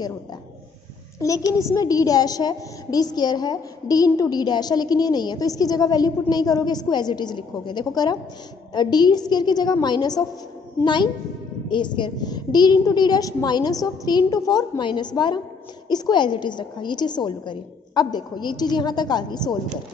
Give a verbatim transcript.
Square होता है, लेकिन इसमें डी डैश है, डी स्क्वायर है, डी इंटू डी डैश है, लेकिन ये नहीं है, तो इसकी जगह वैल्यू पुट नहीं करोगे, इसको एज इट इज़ लिखोगे। देखो करा, डी स्क्वायर की जगह minus of nine A square, D into D dash minus of three into four minus बारह, इसको एज इट इज़ रखा, ये चीज़ सोल्व करी। अब देखो ये चीज़ यहाँ तक आ गई, सोल्व करी।